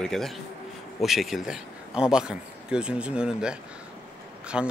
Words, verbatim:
bölgede o şekilde. Ama bakın gözünüzün önünde kan